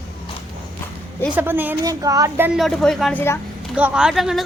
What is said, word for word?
Is അപ്പം നേരെ ഞാൻ ഗാർഡനിലോട്ട് പോയി കാണിച്ചു തരാം. ഗാർഡൻ കണ്ട്